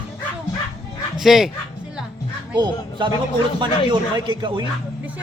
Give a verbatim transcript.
Si? Sila. Oh, sabi mo puro manicure, may kay kauy.